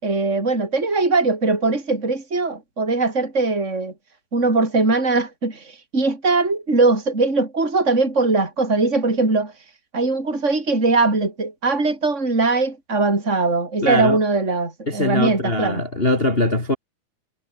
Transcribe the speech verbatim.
Eh, bueno, tenés ahí varios, pero por ese precio podés hacerte uno por semana. Y están los, ¿ves? Los cursos también por las cosas. Dice, por ejemplo, hay un curso ahí que es de Ableton, Ableton Live avanzado. Esa era Claro, una de las esa es la herramientas, claro. otra, la otra plataforma.